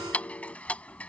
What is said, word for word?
(no speech)